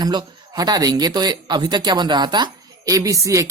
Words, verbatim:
हम लोग हटा देंगे तो अभी तक क्या बन रहा था, ए बी सी